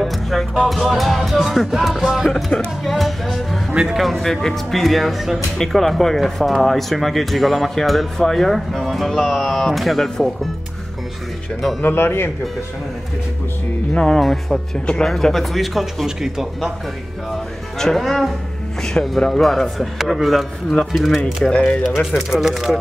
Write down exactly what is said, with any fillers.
Mid Country Experience. Nicola qua che fa i suoi magheggi con la macchina del fire. No, ma non la... macchina del fuoco. Come si dice? No, non la riempio perché sennò in effetti poi si... No, no, infatti. Ci metto un pezzo di scotch con scritto da caricare. Cioè, eh? Che bravo, guarda, sei proprio da, da filmmaker. Eh, questa è proprio